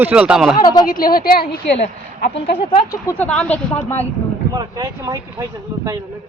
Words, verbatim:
आम्हाला बघितले होते आणि हे केलं आपण कशाचा चिक्कूचं आंब्याचं झाड मागितलं. तुम्हाला त्याची माहिती पाहिजे